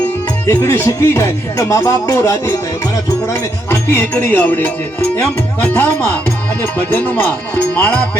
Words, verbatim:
એકડી શીખી જાય એટલે મા બાપ બહુ રાજી થાય, મારા છોકરાને આખી એકડી આવડે છે. એમ કથામાં અને ભજનમાં માળા